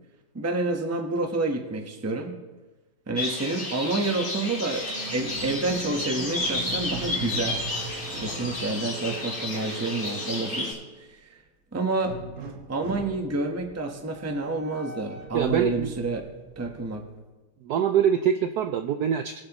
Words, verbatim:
Ben en azından bu rotada gitmek istiyorum. Hani senin Almanya rotanda da ev, evden çalışabilmek şahsen daha güzel. Kesinlikle evden çalışmaktan harcayalım ya. Ama Almanya'yı görmek de aslında fena olmaz da. Almanya'da bir süre takılmak. Bana böyle bir teklif var da bu beni açık